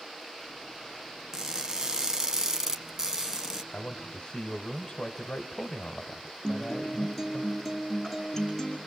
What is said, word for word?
I wanted to see your room so I could write coding all about it. But I,